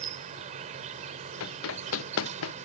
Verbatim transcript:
(no speech)